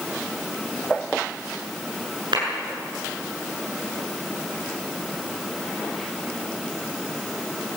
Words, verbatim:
(no speech)